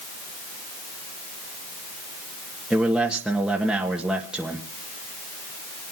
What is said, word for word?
There were less than eleven hours left to him.